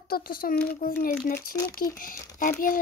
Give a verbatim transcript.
To, to są głównie znaczniki.